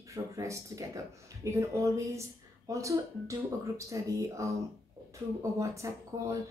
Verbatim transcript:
progress together. You can always also do a group study um, through a WhatsApp call